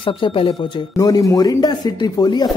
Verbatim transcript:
सबसे पहले पहुंचे नोनी मोरिंडा सिट्रिफोलिया